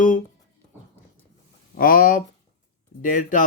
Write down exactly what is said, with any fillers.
of delta